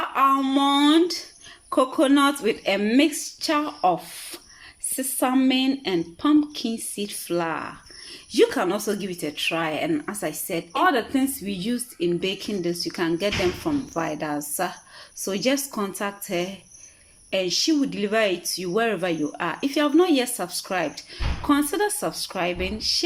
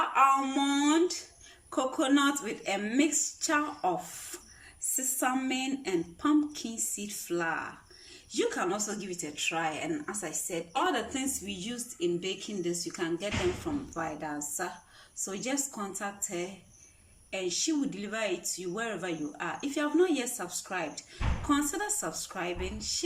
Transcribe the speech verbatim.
almond, coconut with a mixture of sesame and pumpkin seed flour. You can also give it a try, and as I said, all the things we used in baking this, you can get them from Vidanza. So just contact her and she will deliver it to you wherever you are. If you have not yet subscribed, consider subscribing.